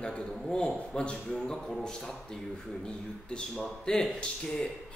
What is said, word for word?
だけども、まあ、自分が殺したっていうふうに言ってしまって死刑